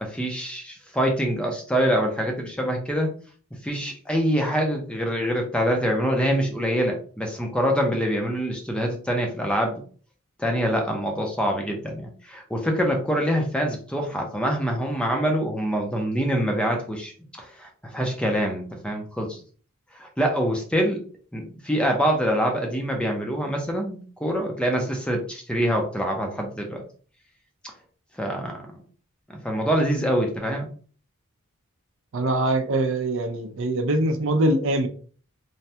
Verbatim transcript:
مفيش فايتنج ستايل او الحاجات اللي شبه كده. مفيش اي حاجه غير غير التعديلات اللي بيعملوها اللي هي مش قليله، بس مقارنه باللي بيعملوه الاستوديوهات التانيه في الالعاب التانيه، لا الموضوع صعب جدا يعني. والفكره ان الكوره ليها الفانز بتوعها، فمهما هم عملوا هم ضامنين المبيعات وش، ما فيهاش كلام، انت فاهم، خلص. لا وستيل في بعض الالعاب قديمه بيعملوها مثلا كوره، تلاقي ناس لسه تشتريها وبتلعبها لحد دلوقتي. ف فالموضوع لذيذ قوي، انت فاهم. انا ع- آه، يعني هي بيزنس موديل آمن.